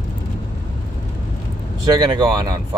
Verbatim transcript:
So they're going to go on on fire.